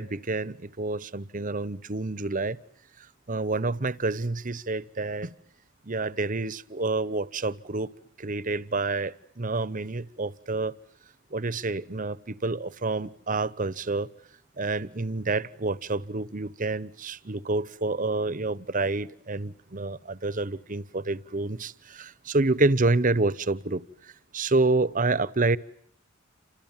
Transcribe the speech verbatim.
began, it was something around June, July. Uh, one of my cousins, he said that yeah, there is a WhatsApp group created by uh, many of the what do you say uh, people from our culture, and in that WhatsApp group you can s- look out for uh, your bride, and uh, others are looking for their grooms, so you can join that WhatsApp group. So I applied